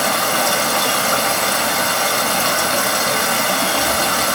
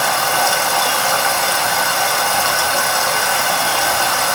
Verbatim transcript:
(no speech)